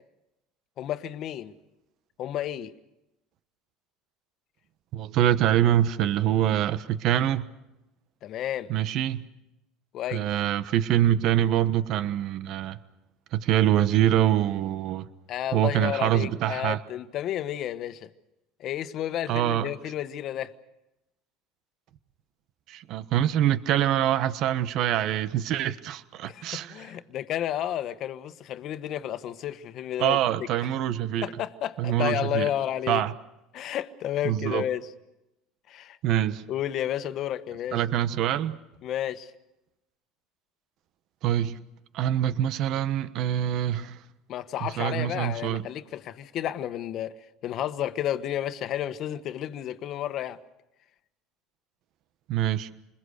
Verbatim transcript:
هما فيلمين. هما ايه؟ هو طلع تقريبا في اللي هو أفريكانو. تمام. ماشي. كويس. آه في فيلم تاني برضو كان آه كانت هي الوزيرة و- آه وهو الله كان ينور الحرس عليك. آه انت بتاعها. أنت مية مية يا باشا. ايه اسمه ايه بقى الفيلم اللي هو اه فيه الوزيرة ده؟ كنا لسه بنتكلم أنا واحد صاحبي من شوية عليه نسيته. ده كان اه ده كانوا بص خاربين الدنيا في الاسانسير في الفيلم ده لو اه تفتكر. تيمور وشفيقة. تيمور طيب الله وشفيقة ينور عليك. صح. تمام كده بالظبط. ماشي. ماشي. قول يا باشا، دورك يا باشا. أسألك أنا سؤال. ماشي. طيب عندك مثلا آه ما تصعبش أسألك عليا مثلا بقى، يعني سؤال. خليك في الخفيف كده، احنا بن... بنهزر كده والدنيا ماشيه حلوه، مش لازم تغلبني زي كل مره يعني. ماشي.